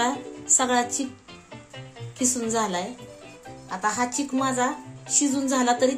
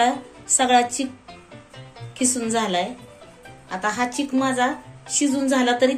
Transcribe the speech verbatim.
सगळा चिक किसून झालाय. आता हा चिक माझा शिजून झाला तरी